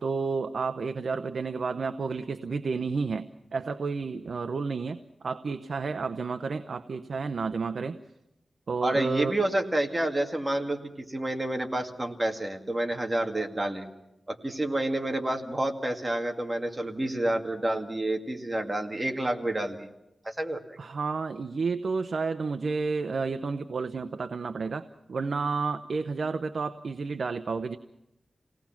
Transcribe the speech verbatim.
तो आप एक हज़ार रुपये देने के बाद में आपको अगली किस्त भी देनी ही है। ऐसा कोई रूल नहीं है, आपकी इच्छा है आप जमा करें, आपकी इच्छा है ना जमा करें। और और ये भी हो सकता है क्या, जैसे मान लो कि किसी महीने मेरे पास कम पैसे हैं तो मैंने हजार दे डाले, और किसी महीने मेरे पास बहुत पैसे आ गए तो मैंने चलो बीस हजार डाल दिए, तीस हजार डाल दिए, एक लाख भी डाल दिए, ऐसा भी होता है क्या? हाँ, ये तो शायद मुझे अ, ये तो उनकी पॉलिसी में पता करना पड़ेगा, वरना एक हज़ार रुपये तो आप इजीली डाल ही पाओगे।